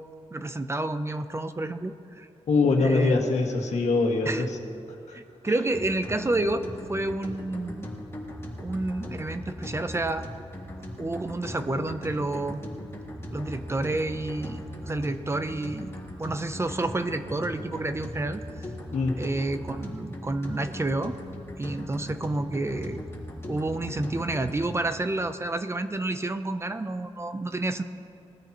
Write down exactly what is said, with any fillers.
representado con Game of Thrones, por ejemplo. Uh, no me digas eso, sí, obvio. Eso es... Creo que en el caso de G O T fue un, un evento especial, o sea, hubo como un desacuerdo entre los, los directores y... O sea, el director y... Bueno, no sé si solo fue el director o el equipo creativo en general, mm. eh, con, con H B O, y entonces como que hubo un incentivo negativo para hacerla, o sea, básicamente no lo hicieron con ganas, no, no, no tenía sentido.